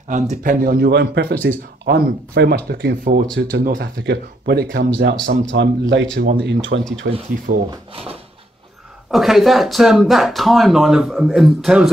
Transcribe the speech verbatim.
um, depending on your own preferences. I'm very much looking forward to, to North Africa when it comes out sometime later on in twenty twenty-four. Okay, that um, that timeline of um, in terms of